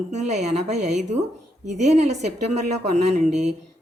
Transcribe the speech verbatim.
పంతొమ్మిది వందల ఎనభై ఐదు ఇదే నెల సెప్టెంబర్లో కొన్నానండి.